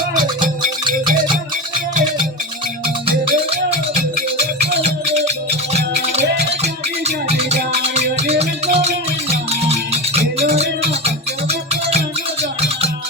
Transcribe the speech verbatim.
(no speech)